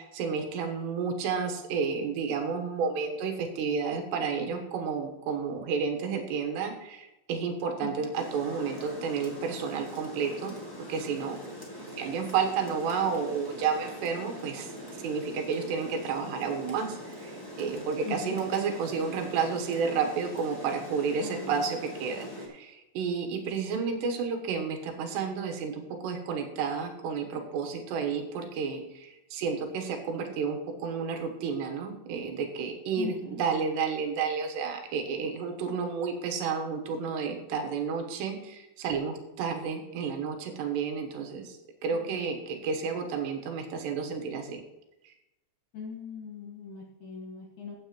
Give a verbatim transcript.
se mezclan muchas, eh, digamos, momentos y festividades para ellos como, como gerentes de tienda. Es importante a todo momento tener el personal completo, porque si no, si alguien falta, no va o, o ya me enfermo, pues significa que ellos tienen que trabajar aún más, eh, porque casi nunca se consigue un reemplazo así de rápido como para cubrir ese espacio que queda. Y, y precisamente eso es lo que me está pasando, me siento un poco desconectada con el propósito ahí porque siento que se ha convertido un poco en una rutina, ¿no? Eh, de que ir, Ujú. dale, dale, dale, o sea, eh, eh, es un turno muy pesado, un turno de tarde-noche, salimos tarde en la noche también, entonces creo que, que, que ese agotamiento me está haciendo sentir así. Mm, imagino, imagino.